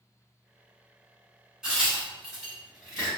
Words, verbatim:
(no speech)